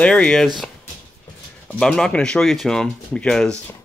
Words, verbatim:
There he is. But I'm not going to show you to him because